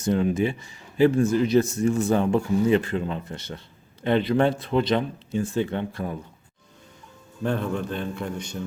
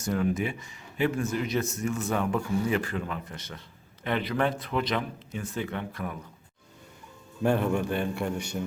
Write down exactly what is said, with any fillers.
diye hepinize ücretsiz yıldızlama bakımını yapıyorum arkadaşlar. Ercüment Hocam Instagram kanalı. Merhaba değerli kardeşlerim.